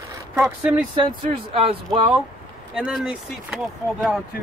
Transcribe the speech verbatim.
Proximity sensors as well. And then these seats will fold down too.